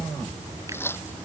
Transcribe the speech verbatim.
(no speech)